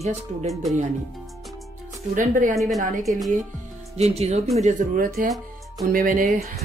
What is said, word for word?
है student biryani. Student biryani बनाने के लिए जिन चीज़ों की मुझे ज़रूरत है उनमें मैंने